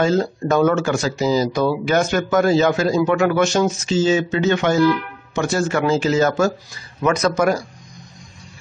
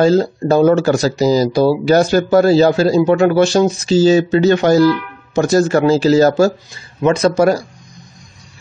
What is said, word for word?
File download कर सकते हैं। तो गैस पेपर या फिर इम्पोर्टेंट क्वेश्चंस की ये पीडीएफ फाइल परचेज करने के लिए आप व्हाट्सएप पर